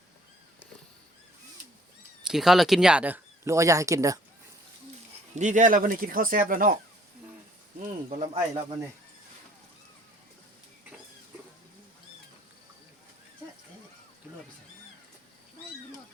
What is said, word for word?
กินข้าวแล้วกินยาเด้อลูกเอายาให้กินเด้อดีแท้แล้ววันนี้กินข้าวแซ่บแล้วเนาะอืมบ่ลำไอ้แล้ววันนี้